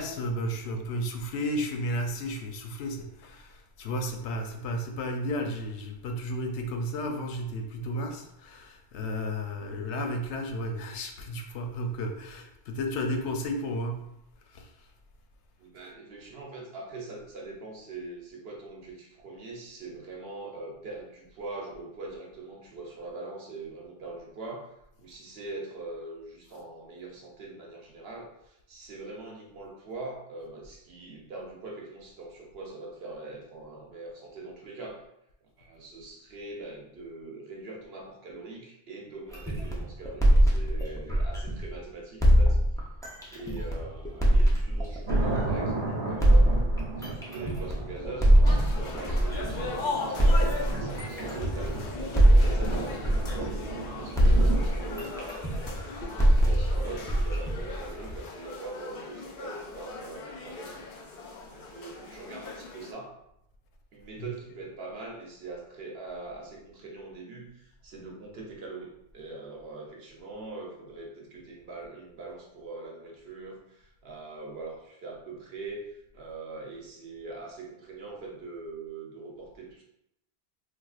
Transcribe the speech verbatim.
bah, je suis un peu essoufflé, je suis menacé, je suis essoufflé. C'est, tu vois, c'est pas, c'est pas, c'est pas idéal. J'ai, j'ai pas toujours été comme ça. Avant, j'étais plutôt mince. Euh, là, avec l'âge, ouais, j'ai pris du poids. Donc, euh, peut-être tu as des conseils pour moi. Ben, effectivement, en fait, après, ça, ça dépend, c'est c'est quoi ton objectif premier. Si c'est vraiment euh, perdre du poids, genre le poids directement que tu vois sur la balance et vraiment perdre du poids, ou si c'est être euh, juste en meilleure santé de manière générale. Si c'est vraiment uniquement le poids, euh, bah, ce qui perdre du poids, effectivement, si tu es en surpoids, ça va te faire être en, en meilleure santé dans tous les cas. Euh, ce serait bah, de réduire ton apport calorique et d'augmenter tes dépenses caloriques. C'est assez très mathématique en fait. Et, euh, et ce dont je parle, par exemple, euh, sur les boissons gazeuses, méthode qui peut être pas mal, mais c'est assez, assez contraignant au début, c'est de compter tes calories. Et alors, euh, effectivement, il faudrait peut-être que tu aies une, bal- une balance pour euh, la nourriture, euh, ou alors tu fais à peu près, euh, et c'est assez contraignant en fait de, de reporter tout